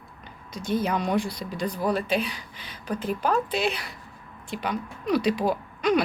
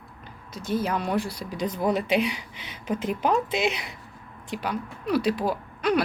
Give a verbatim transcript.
тоді я можу собі дозволити потріпати, типа, ну, типу,